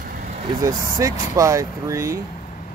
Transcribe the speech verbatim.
is a six by three